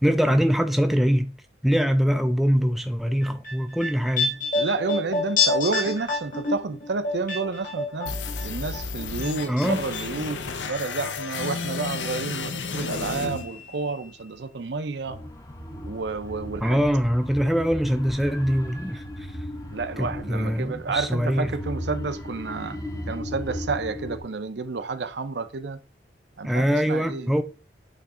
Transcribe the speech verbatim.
نفضل قاعدين لحد صلاة العيد، لعب بقى وبومب وصواريخ وكل حاجة. لا يوم العيد ده انت، ويوم العيد نفسه انت بتاخد الثلاث ايام دول الناس ما بتنامش، الناس في البيوت اه. بره البيوت، الشوارع زحمه، واحنا بقى صغيرين بنشتري الالعاب والكور ومسدسات الميه و... و... والحاجات اه دي. انا كنت بحب اول المسدسات دي وال... لا الواحد كانت لما آه، كبر، عارف انت الصواريخ. فاكر في مسدس كنا، كان مسدس ساقية كده، كنا بنجيب له حاجه حمراء كده، انا مش عارف اسمها ايوه ايه. هو